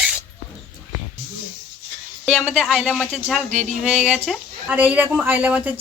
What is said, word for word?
এই আমাদের আইলা মাছের ঝাল রেডি হয়ে গেছে। আর এইরকম আইলা মাছের